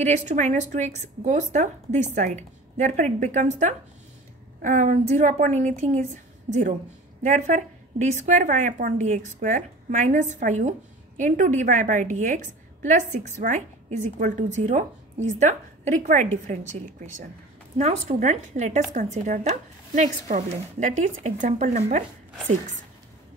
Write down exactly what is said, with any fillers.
e raised to minus two x goes the this side. Therefore, it becomes the uh, zero upon anything is zero. Therefore, d square y upon dx square minus five into dy by dx plus six y is equal to zero is the required differential equation. Now student, let us consider the next problem, that is example number six.